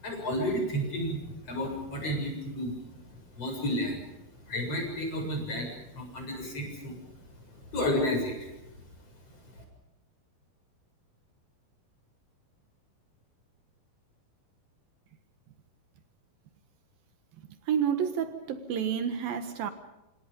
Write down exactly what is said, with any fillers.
I'm already thinking about what I need to do once we land. I might take out my bag from under the seat room to organize it. I noticed that the plane has started.